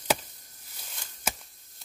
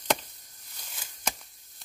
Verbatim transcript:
(no speech)